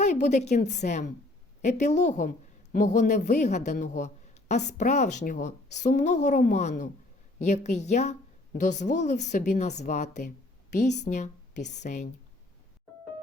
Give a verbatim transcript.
хай буде кінцем, епілогом мого невигаданого, а справжнього, сумного роману, який я дозволив собі назвати «Пісня пісень».